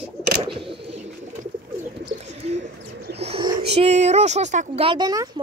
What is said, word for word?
Și roșu ăsta cu galbena.